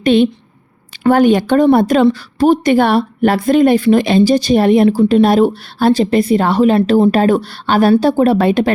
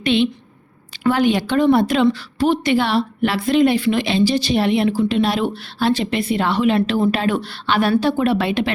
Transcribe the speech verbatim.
కాబట్టి వాళ్ళు ఎక్కడో మాత్రం పూర్తిగా లగ్జరీ లైఫ్ను ఎంజాయ్ చేయాలి అనుకుంటున్నారు అని చెప్పేసి రాహుల్ అంటూ ఉంటాడు. అదంతా కూడా బయట